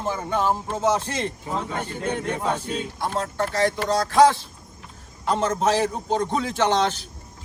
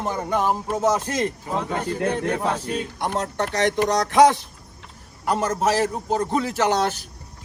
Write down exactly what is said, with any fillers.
আমার নাম প্রবাসী, সন্ত্রাসীদের দে ফাঁসি। আমার টাকায় তোরা খাস, আমার ভাইয়ের উপর গুলি চালাস।